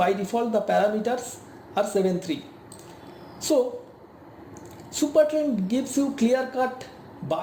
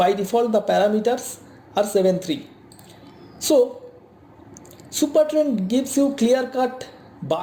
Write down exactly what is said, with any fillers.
By default, the parameters are seven three. So SuperTrend gives you clear-cut